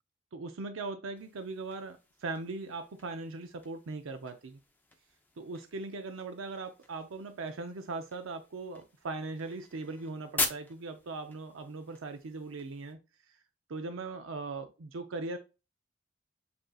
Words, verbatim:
तो उसमें क्या होता है कि कभी-कभार फैमिली आपको फाइनेंशियली सपोर्ट नहीं कर पाती। तो उसके लिए क्या करना पड़ता है, अगर आप आपको अपना पैशन के साथ-साथ आपको फाइनेंशियली स्टेबल भी होना पड़ता है, क्योंकि अब तो आपने अपने ऊपर सारी चीज़ें वो ले ली हैं। तो जब मैं अ, जो करियर